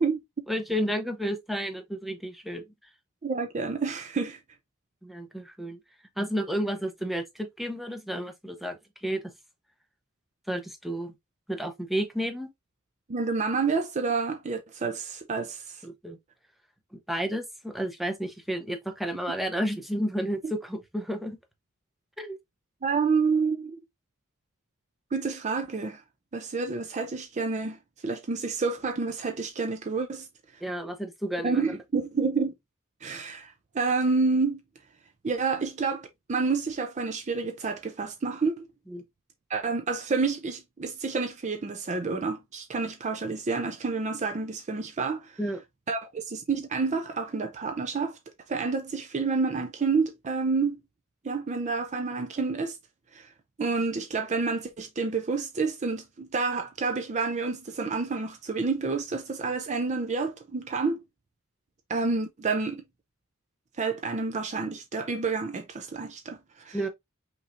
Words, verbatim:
Voll schön, danke fürs Teilen, das ist richtig schön. Ja, gerne. Dankeschön. Hast du noch irgendwas, das du mir als Tipp geben würdest oder irgendwas, wo du sagst: „Okay, das solltest du mit auf 'n Weg nehmen?“ Wenn du Mama wirst oder jetzt als als Mhm. Beides. Also, ich weiß nicht, ich will jetzt noch keine Mama werden, aber bestimmt mal in der Zukunft. Ähm, gute Frage. Was würde was hätte ich gerne vielleicht muss ich so fragen: „Was hätte ich gerne gewusst?“ Ja, was hättest du gerne Ähm, gewusst? ähm, ja, ich glaube, man muss sich auf eine schwierige Zeit gefasst machen. Mhm. Ähm, also, für mich ich ist sicher nicht für jeden dasselbe, oder? Ich kann nicht pauschalisieren, aber ich kann dir nur sagen, wie's für mich war. Ja. Ähm, es ist nicht einfach, auch in der Partnerschaft verändert sich viel, wenn man ein Kind ähm, ja, wenn da auf einmal ein Kind ist. Und ich glaube, wenn man sich dem bewusst ist und da, glaube ich, waren wir uns das am Anfang noch zu wenig bewusst, was das alles ändern wird und kann, ähm, dann fällt einem wahrscheinlich der Übergang etwas leichter. Ja.